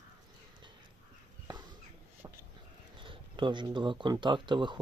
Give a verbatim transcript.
Теж два контакти виходить.